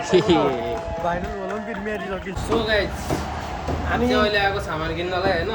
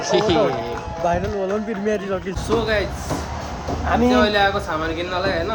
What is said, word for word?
viral बनाउनु फेरि मेरी सकिन्छ सो गाइस हामी चाहिँ अहिले आएको सामान किन्नलाई हैन